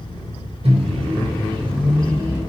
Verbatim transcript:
(no speech)